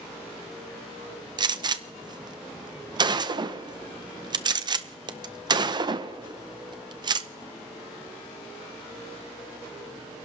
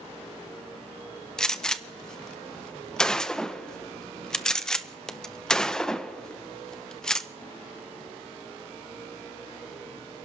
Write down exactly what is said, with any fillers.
(no speech)